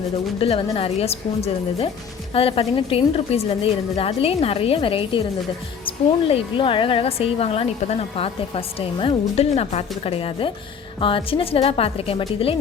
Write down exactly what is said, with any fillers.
இருந்தது. வுட்டில் வந்து நிறைய ஸ்பூன்ஸ் இருந்தது. அதில் பார்த்திங்கன்னா டென் ருபீஸ்லேருந்தே இருந்தது. அதுலேயே நிறைய வெரைட்டி இருந்தது. ஸ்பூனில் இவ்வளோ அழகழகாக செய்வாங்களான்னு இப்போ தான் நான் பார்த்தேன் ஃபஸ்ட் டைமு. வுட்டில் நான் பார்த்தது கிடையாது, சின்ன சின்னதாக பார்த்துருக்கேன். பட் இதில்